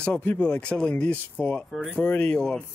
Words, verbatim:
I saw people like selling these for thirty or